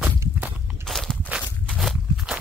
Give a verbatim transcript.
(no speech)